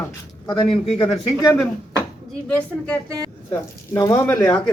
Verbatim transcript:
पता नहीं इनको की कहते सिंह कहते हैं जी बेसन कहते हैं। अच्छा नवा मैं लिया के